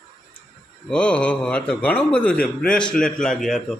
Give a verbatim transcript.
ઓહો હા તો ઘણું બધું છે બ્રેસલેટ લાગ્યા તો